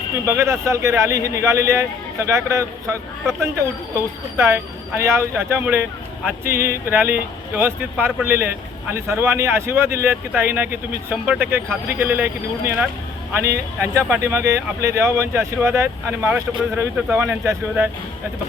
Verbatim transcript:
तुम्ही बघत असाल की रॅली ही निघालेली आहे, सगळ्याकडे प्रचंड उत्सुकता आहे आणि या याच्यामुळे आजची ही रॅली व्यवस्थित पार पडलेली आहे आणि सर्वांनी आशीर्वाद दिले आहेत की ताईंना की तुम्ही शंभर टक्के खात्री केलेली आहे की निवडून येणार आणि यांच्या पाठीमागे आपले देवाभाऊंचे आशीर्वाद आहेत आणि महाराष्ट्र प्रदेश रवींद्र चव्हाण यांचे आशीर्वाद आहेत.